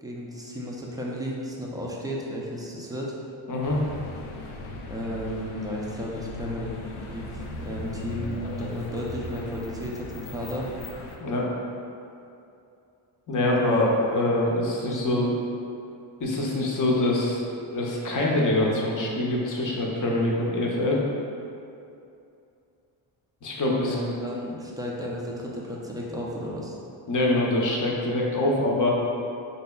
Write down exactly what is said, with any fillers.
Gegen das Team aus der Premier League, das noch aussteht, welches das wird. Mhm. Ähm, weil ich glaube, das Premier League-Team äh, deutlich mehr Qualität hat im Kader. Ja. Naja, aber äh, ist es nicht so, ist es nicht so, dass es kein Relegationsspiel gibt zwischen der Premier League und E F L? Ich glaube, es Und dann steigt einfach der dritte Platz direkt auf, oder was? Ja, genau, das steigt direkt auf, aber